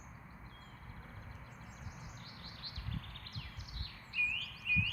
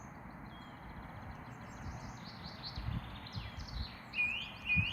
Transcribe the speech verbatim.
(no speech)